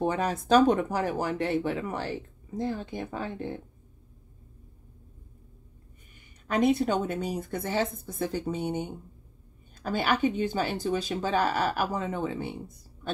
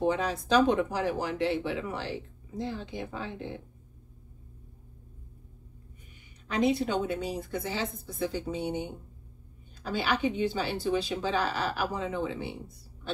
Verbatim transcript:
for it. I stumbled upon it one day, but I'm like, now I can't find it. I need to know what it means because it has a specific meaning. I mean, I could use my intuition, but I, I, I want to know what it means.